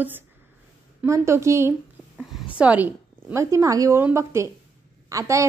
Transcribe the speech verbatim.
म्हणतो की सॉरी, मग ती मागे वळून बघते. आता